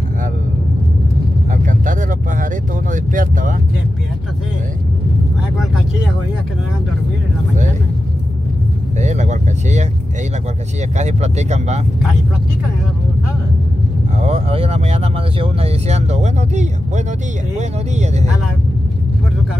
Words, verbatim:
al, al cantar de los pajaritos uno despierta, ¿va? Despierta, sí. sí. Hay gualcachillas, gorillas que no dejan dormir en la mañana. Sí, sí las gualcachillas, y las gualcachillas casi platican, ¿va? Casi platican en la madrugada. Hoy en la mañana amaneció una diciendo buenos días, buenos días, sí. buenos días. Desde... A la, por su cabeza.